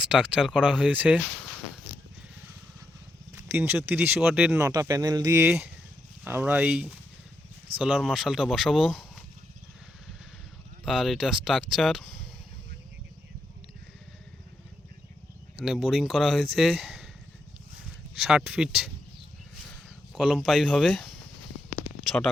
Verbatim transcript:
Structure করা হয়েছে। তিনশো তিরিশ ওয়াটের নটা প্যানেল দিয়ে আমরা এই সোলার মার্শালটা বসাবো। তার এটা স্ট্রাকচার, এখানে বোরিং করা হয়েছে, ষাট ফিট কলম পাইপ হবে, ছটা